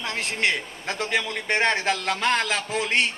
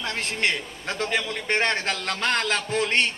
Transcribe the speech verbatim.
Amici miei, la dobbiamo liberare dalla mala politica.